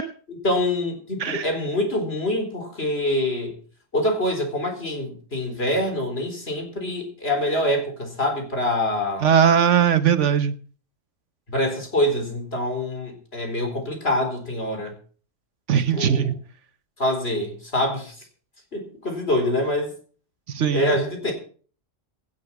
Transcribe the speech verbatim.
Então, tipo, é muito ruim porque. Outra coisa, como aqui tem inverno, nem sempre é a melhor época, sabe, para Ah, é verdade. para essas coisas. Então, é meio complicado, tem hora, Entendi. tipo, fazer, sabe? Coisa de doido, né? Mas é, a Sim. gente tem.